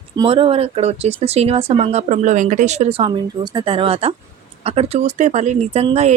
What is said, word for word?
moreover అక్కడొచ్చేసిన Srinivasa మంగాపురంలో Venkateswara స్వామిని చూసిన తర్వాత అక్కడ చూస్తే మళ్ళీ నిజంగా